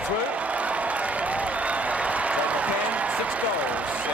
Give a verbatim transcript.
Through. Six goals.